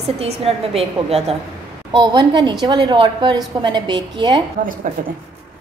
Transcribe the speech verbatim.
से तीस मिनट में बेक हो गया था। ओवन का नीचे वाले रॉड पर इसको मैंने बेक किया है। अब हम इसको कट करते हैं।